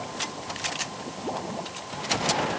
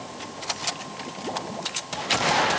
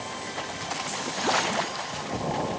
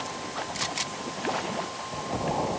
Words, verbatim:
(no speech)